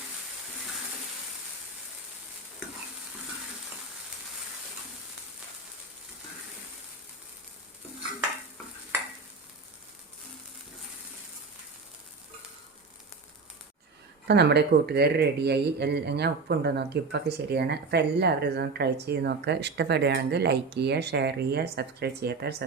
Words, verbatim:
അപ്പോൾ നമ്മുടെ കൂട്ടുകാർ റെഡിയായി. എല്ലാം ഞാൻ ഉപ്പുണ്ടോ നോക്കി, ഉപ്പൊക്കെ ശരിയാണ്. അപ്പോൾ എല്ലാവരും ഇതൊന്ന് ട്രൈ ചെയ്ത് നോക്കുക. ഇഷ്ടപ്പെടുകയാണെങ്കിൽ ലൈക്ക് ചെയ്യുക, ഷെയർ ചെയ്യുക, സബ്സ്ക്രൈബ് ചെയ്യാത്തവർ